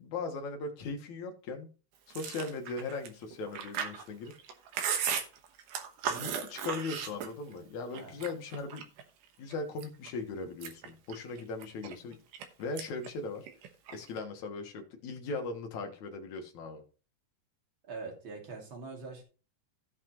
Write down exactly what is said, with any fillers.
bazen hani böyle keyfin yokken sosyal medya, herhangi bir sosyal medya uygulamasına girip çıkabiliyorsun, anladın mı? Yani böyle güzel bir şey, hani bir güzel komik bir şey görebiliyorsun. Hoşuna giden bir şey görüyorsun. Veya şöyle bir şey de var. Eskiden mesela böyle şey yoktu. İlgi alanını takip edebiliyorsun abi. Evet ya, kendi sana özel